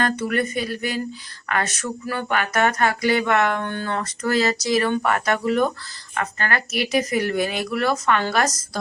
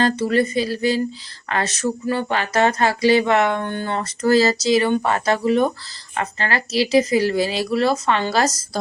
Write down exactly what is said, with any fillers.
তুলে ফেলবেন। আর শুকনো পাতা থাকলে বা নষ্ট হয়ে যাচ্ছে এরম পাতাগুলো আপনারা কেটে ফেলবেন, এগুলো ফাঙ্গাস